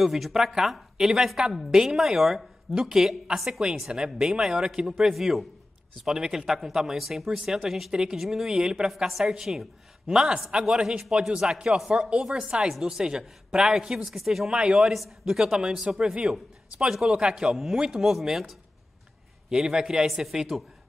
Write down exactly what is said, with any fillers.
o vídeo para cá, ele vai ficar bem maior do que a sequência, né? Bem maior aqui no preview. Vocês podem ver que ele está com tamanho cem por cento, a gente teria que diminuir ele para ficar certinho. Mas agora a gente pode usar aqui, ó, for oversized, ou seja, para arquivos que estejam maiores do que o tamanho do seu preview. Você pode colocar aqui, ó, muito movimento, e ele vai criar esse efeito